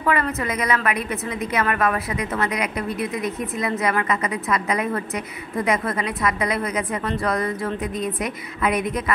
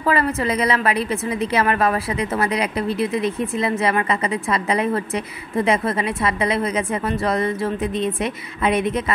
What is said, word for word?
পর আমি চলে গেলাম বাড়ির পেছনের দিকে আমার বাবার সাথে। তোমাদের একটা ভিডিওতে দেখিয়েছিলাম যে আমার কাকাদের ছাদ ঢালাই হচ্ছে, তো দেখো এখানে ছাদ ঢালাই হয়ে গেছে, এখন জল জমতে দিয়েছে। আর এদিকে